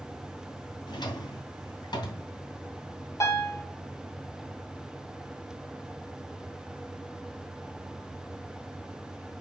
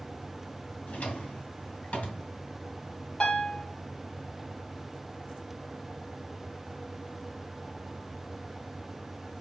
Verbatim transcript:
(no speech)